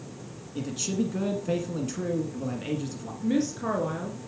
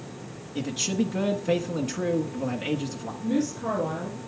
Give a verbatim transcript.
If it should be good, faithful, and true, it will have ages to fly. Miss Carlisle.